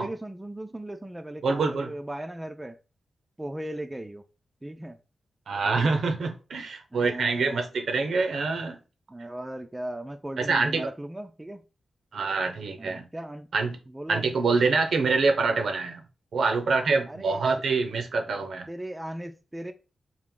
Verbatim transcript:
सुन सुन सुन सुन ले सुन ले पहले बोल बोल बोल बाय ना घर पे पोहे लेके आई हो ठीक है पोहे खाएंगे मस्ती करेंगे और क्या मैं कोल्ड ड्रिंक आंटी को रख लूंगा ठीक है हाँ ठीक है क्या आंटी आंटी को बोल देना कि मेरे लिए पराठे बनाए हैं वो आलू पराठे बहुत ही मिस करता हूँ मैं तेरे आने तेरे